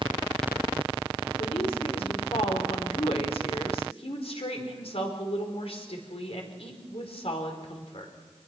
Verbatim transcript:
For these things would fall unto his ears, he would straighten himself a little more stiffly and eat with solid comfort.